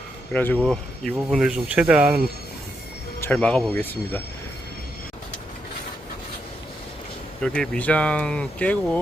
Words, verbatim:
그래가지고 이 부분을 좀 최대한 잘 막아 보겠습니다. 여기 미장 깨고